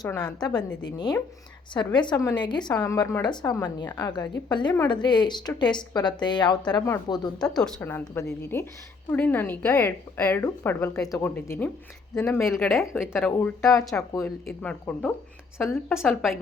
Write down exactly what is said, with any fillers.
ಅಂತ ಬಂದಿದ್ದೀನಿ. ಸರ್ವೇ ಸಾಮಾನ್ಯವಾಗಿ ಸಾಂಬಾರು ಮಾಡೋದು ಸಾಮಾನ್ಯ, ಹಾಗಾಗಿ ಪಲ್ಯ ಮಾಡಿದ್ರೆ ಎಷ್ಟು ಟೇಸ್ಟ್ ಬರುತ್ತೆ, ಯಾವ ಥರ ಮಾಡ್ಬೋದು ಅಂತ ತೋರಿಸೋಣ ಅಂತ ಬಂದಿದ್ದೀನಿ. ನೋಡಿ, ನಾನೀಗ ಎರಡು ಎರಡು ಪಡವಲಕಾಯಿ ತೊಗೊಂಡಿದ್ದೀನಿ. ಇದನ್ನು ಮೇಲ್ಗಡೆ ಈ ಥರ ಉಲ್ಟಾ ಚಾಕು ಇದು ಮಾಡಿಕೊಂಡು ಸ್ವಲ್ಪ ಸ್ವಲ್ಪ